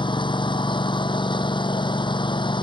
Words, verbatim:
(no speech)